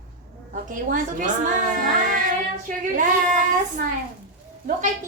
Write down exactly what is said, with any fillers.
Okay, one, two, three, smile. Smile. Show your teeth. Smile. Look at